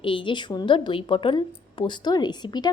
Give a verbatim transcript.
এই যে সুন্দর দই পটল পোস্ত রেসিপিটা